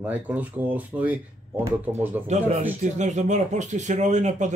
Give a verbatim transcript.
na ekonomskom osnovi, onda to može da funkcioniše. Dobro, ali ti znaš da mora postoji sirovina pa da